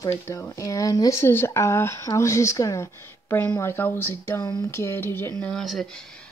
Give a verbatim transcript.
break though. And this is uh I was just gonna frame like I was a dumb kid who didn't know. I said,